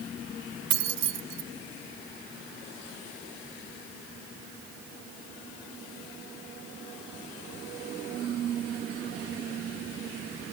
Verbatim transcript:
(no speech)